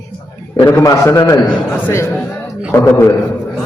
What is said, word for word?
এরকম আছে না নাই? কত করে?